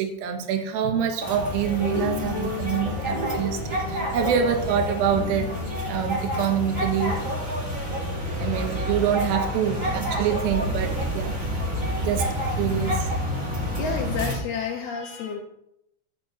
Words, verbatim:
terms, like how much of these villas have become capitalistic? Have you ever thought about it um, economically? I mean, you don't have to actually think, but yeah, just curious. Yeah, exactly. I have seen.